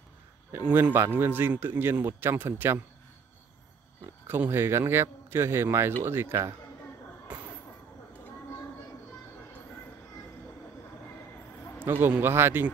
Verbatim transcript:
Nguyên bản nguyên zin tự nhiên một trăm phần trăm. Không hề gắn ghép, chưa hề mài rũa gì cả. Nó gồm có hai tinh